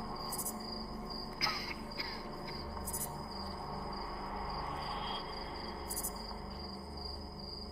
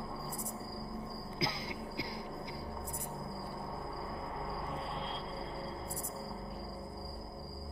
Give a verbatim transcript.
(no speech)